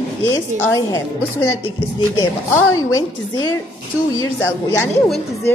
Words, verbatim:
Yes, I have. بصوا هنا الإجابة. I went there two years ago. يعني إيه went there